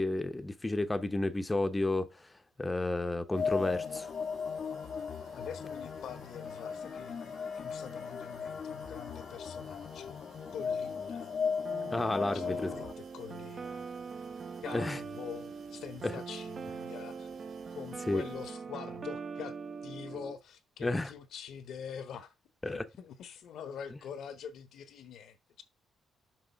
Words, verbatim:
È difficile capiti un episodio eh, controverso. Adesso non gli parli del fatto che mi sta venendo in mente un grande personaggio, Collin. Ah, l'arbitro. Collin. Gambo, senza ciglia, con sì. quello sguardo cattivo che ti uccideva. Nessuno aveva il coraggio di dirgli niente.